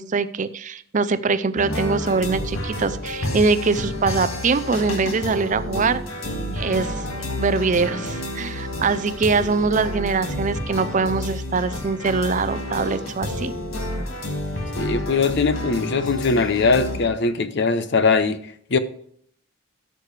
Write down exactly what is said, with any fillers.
esto de que, no sé, por ejemplo, yo tengo sobrinas chiquitas y de que sus pasatiempos en vez de salir a jugar es ver videos. Así que ya somos las generaciones que no podemos estar sin celular o tablets o así. Sí, pero tiene pues muchas funcionalidades que hacen que quieras estar ahí. Yo